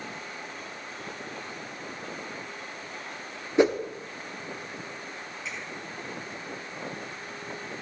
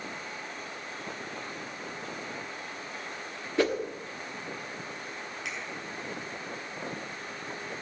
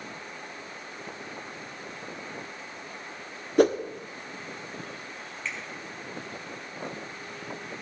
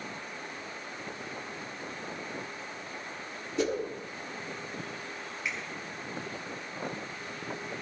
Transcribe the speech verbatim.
(no speech)